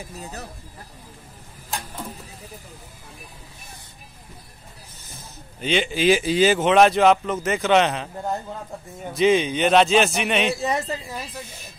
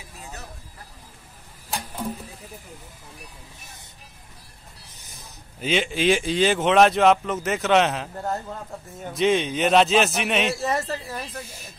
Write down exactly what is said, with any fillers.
ये ये ये घोड़ा जो आप लोग देख रहे हैं जी, ये राजेश जी नहीं